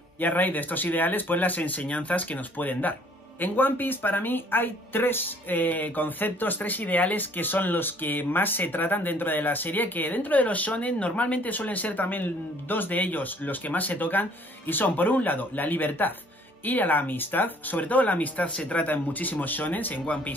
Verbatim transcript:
y a raíz de estos ideales, pues las enseñanzas que nos pueden dar. En One Piece, para mí, hay tres eh, conceptos, tres ideales que son los que más se tratan dentro de la serie, que dentro de los shonen normalmente suelen ser también dos de ellos los que más se tocan, y son, por un lado, la libertad y la amistad. Sobre todo la amistad se trata en muchísimos shonens, en One Piece